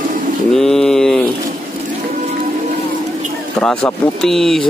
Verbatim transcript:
Ini terasa putih.